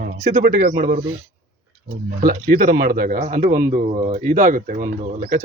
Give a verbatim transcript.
ಸಿದ್ಧಪಟ್ಟಿಗೆ ಯಾಕೆ ಮಾಡಬಾರ್ದು? ಅಲ್ಲ ಈ ತರ ಮಾಡಿದಾಗ ಅಂದ್ರೆ ಒಂದು ಇದಾಗುತ್ತೆ, ಒಂದು ಲೆಕ್ಕಾಚಾರ